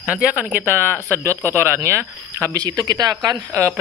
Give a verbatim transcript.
Nanti akan kita sedot kotorannya. Habis itu kita akan uh,